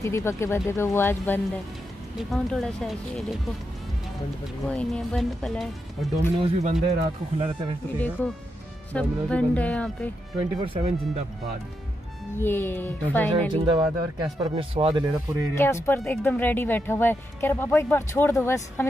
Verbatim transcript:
दीपक के बर्थडे पे वो आज बंद है। दिखाऊं थोड़ा सा ऐसे, ये देखो कोई नहीं है, बंद पड़ा है। और डोमिनोज भी बंद है, रात को खुला रहता है। ये देखो सब बंद है यहाँ पे। ट्वेंटी फोर सेवन जिंदाबाद। ये फाइनली जिंदाबाद है। और कैस्पर अपने स्वाद ले रहा पूरे एरिया। कैस्पर एकदम रेडी बैठा हुआ है, कह रहा पापा एक बार छोड़ दो बस हमें